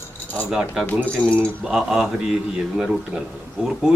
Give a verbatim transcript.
ਆਪਦਾ ਆਟਾ ਗੁੰਨ ਕੇ ਮੈਨੂੰ ਆਖਰੀ ਇਹੀ ਹੈ ਵੀ ਮੈਂ ਰੋਟੀਆਂ ਲਾ ਲਾਂ, ਹੋਰ ਕੋਈ